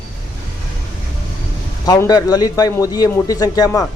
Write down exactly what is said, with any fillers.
founder Lalitbhai મોદીએ મોટી સંખ્યામાં